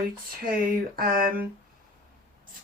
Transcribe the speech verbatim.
to um,